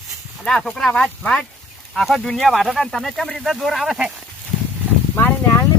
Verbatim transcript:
અલા છોકરા વાત વાત આખો દુનિયા વાઢો તને કેમ રીતે જોર આવે છે મારે ન્યાલ ને